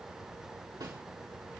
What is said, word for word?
(no speech)